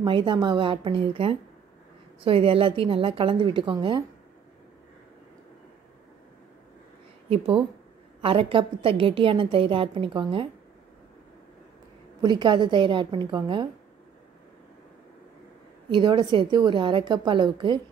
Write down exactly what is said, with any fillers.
மைதா மாவு ஆட் பண்ணியிருக்கேன். ஸோ இது எல்லாத்தையும் நல்லா கலந்து விட்டுக்கோங்க. இப்போது அரை கப் த கெட்டியான தயிர் ஆட் பண்ணிக்கோங்க. புளிக்காத தயிர் ஆட் பண்ணிக்கோங்க. இதோடு சேர்த்து ஒரு அரை கப் அளவுக்கு